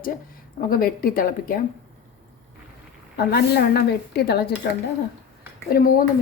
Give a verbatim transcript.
നമുക്ക് വെട്ടി തിളപ്പിക്കാം. നല്ലവണ്ണം വെട്ടി തിളച്ചിട്ടുണ്ട്. ഒരു മൂന്ന്